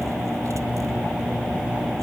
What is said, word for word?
(no speech)